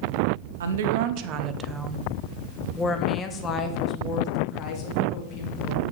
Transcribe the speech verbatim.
Underground Chinatown, where a man's life was worth the price of an opium pill.